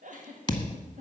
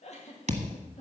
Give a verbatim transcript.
(no speech)